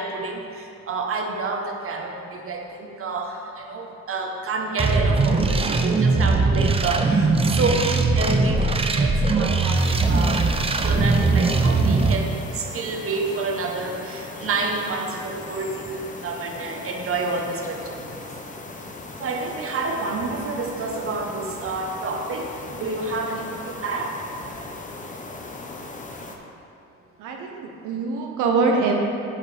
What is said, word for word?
pudding. Uh, I love the carrot pudding. I think uh, you know uh, can't get enough of it. You just have to take uh, soak everything in one pot, uh, so that like, you know, we can still wait for another nine months for the cold season to come and, and enjoy all this vegetables. So I think we had a wonderful discuss about this uh, topic. Do you have anything to add? I think you covered everything.